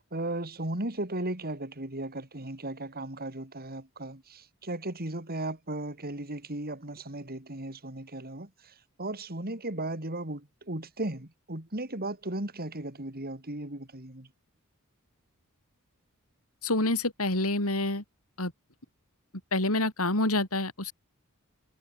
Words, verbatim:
अ, सोने से पहले क्या गतिविधियाँ करते हैं? क्या-क्या काम-काज होता है आपका? क्या-क्या चीज़ों पे आप अ, कह लीजिए कि अपना समय देते हैं सोने के अलावा? और सोने के बाद जब आप उठ उठते हैं, उठने के बाद तुरंत क्या-क्या गतिविधियाँ होती है, ये भी बताइए मुझे? सोने से पहले मैं अ, पहले मेरा काम हो जाता है, उस